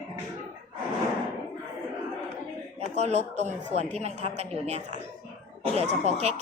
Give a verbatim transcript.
แล้วก็ลบตรงส่วนที่มันทับกันอยู่เนี่ยค่ะเหลือเฉพาะแค่